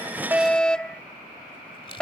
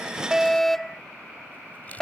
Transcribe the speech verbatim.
(no speech)